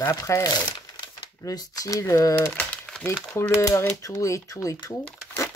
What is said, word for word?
Après, euh, le style, euh, les couleurs et tout, et tout, et tout.